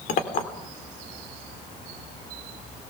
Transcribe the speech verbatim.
(no speech)